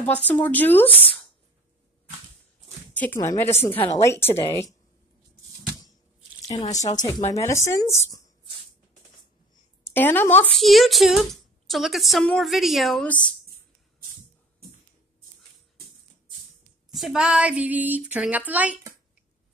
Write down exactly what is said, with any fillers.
I bought some more juice. Taking my medicine kind of late today. And I shall take my medicines. And I'm off to YouTube to look at some more videos. Say bye, Vivi. Turning out the light.